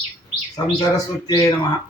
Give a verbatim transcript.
సం సరస్వత్యై నమః.